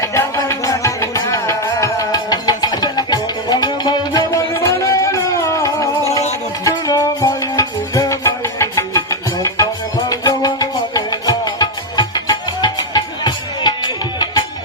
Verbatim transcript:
(no speech)